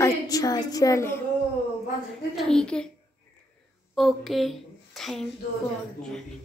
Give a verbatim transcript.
अच्छा चले ठीक है ओके थैंक यू।